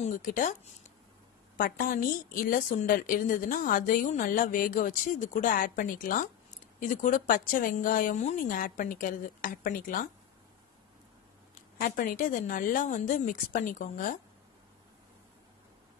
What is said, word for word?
உங்ககிட்ட பட்டாணி இல்ல சுண்டல் இருந்ததுன்னா அதையும் நல்லா வேக வச்சு இது கூட ஆட் பண்ணிக்கலாம். இது கூட பச்சை வெங்காயமும் நீங்க ஆட் பண்ணிக்கிறது ஆட் பண்ணிக்கலாம். ஆட் பண்ணிட்டு இதை நல்லா வந்து மிக்ஸ் பண்ணிக்கோங்க.